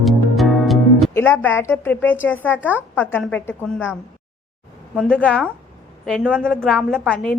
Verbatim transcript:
ఇలా batter prepare చేశాక పక్కన పెట్టుకుందాం. ముందుగా రెండు వందల గ్రాముల పన్నీర్